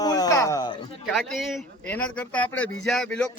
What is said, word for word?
કાકી એના કરતા આપણે બીજા બ્લોક